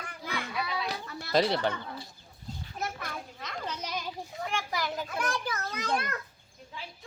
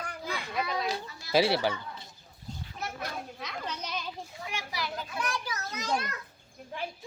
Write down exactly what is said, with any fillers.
કરી દે બાલ